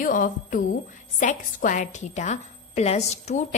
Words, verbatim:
of two sec square theta plus two